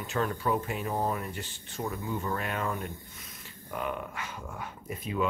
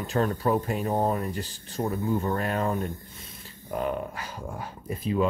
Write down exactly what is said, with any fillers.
turn the propane on and just sort of move around. And uh, uh, if you uh,